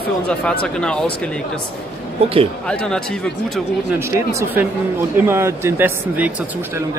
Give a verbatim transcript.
für unser Fahrzeug genau ausgelegt ist. Okay. Alternative, gute Routen in Städten zu finden und immer den besten Weg zur Zustellung der